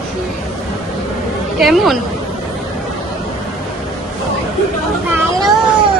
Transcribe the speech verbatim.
কেমন? ভালো।